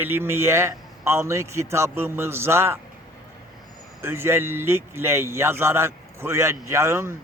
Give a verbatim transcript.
Selimiye anı kitabımıza özellikle yazarak koyacağım